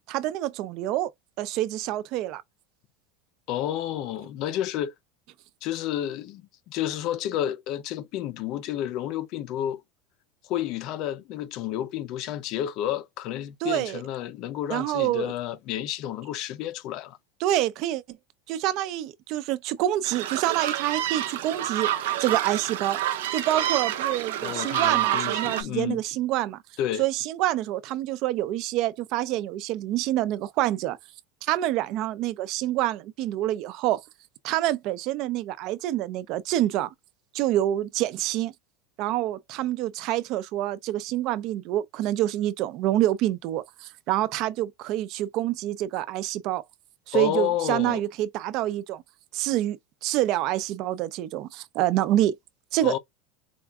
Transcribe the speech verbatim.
它的那个肿瘤呃随之消退了。哦，那就是就是就是说这个呃这个病毒这个溶瘤病毒会与它的那个肿瘤病毒相结合，可能变成了能够让自己的免疫系统能够识别出来了。对，可以就相当于就是去攻击，就相当于它还可以去攻击这个癌细胞，就包括不是有新冠嘛，前一段时间那个新冠嘛，对，所以新冠的时候，他们就说有一些就发现有一些零星的那个患者，他们染上那个新冠病毒了以后，他们本身的那个癌症的那个症状就有减轻，然后他们就猜测说这个新冠病毒可能就是一种溶瘤病毒，然后它就可以去攻击这个癌细胞。所以就相当于可以达到一种治愈、治疗癌细胞的这种呃能力。这个